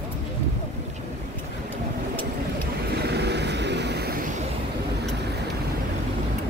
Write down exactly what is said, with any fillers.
(no speech)